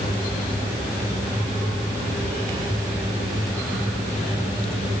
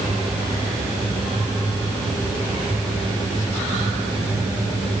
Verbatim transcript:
(no speech)